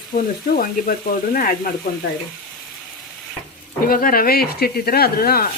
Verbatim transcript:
ಸ್ಪೂನಷ್ಟು ವಾಂಗಿಬಾತ್ ಪೌಡ್ರನ್ನ ಆ್ಯಡ್ ಮಾಡ್ಕೊತಾ ಇರಿ. ಇವಾಗ ರವೆ ಎಷ್ಟಿಟ್ಟಿದ್ರೋ ಅದ್ರ